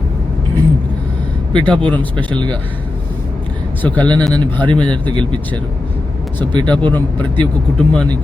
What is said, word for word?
పిఠాపురం స్పెషల్గా. సో కళ్యాణ్ అన్నని భారీ మెజారిటీతో గెలిపించారు. సో పిఠాపురం ప్రతి ఒక్క కుటుంబానికి